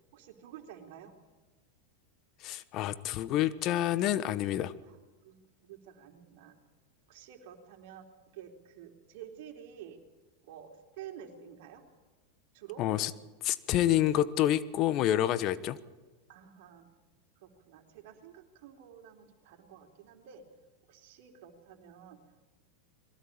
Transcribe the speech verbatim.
혹시 두 글자인가요? 아, 두 글자는 아닙니다. 두 글자가 아닙니다. 혹시 그렇다면 이게 그 재질이 뭐 스테인레스인가요? 어, 주로? 스, 스텐인 것도 있고, 뭐 여러 가지가 있죠. 아하, 그렇구나. 제가 생각한 거랑은 좀 다른 것 같긴 한데, 혹시 그렇다면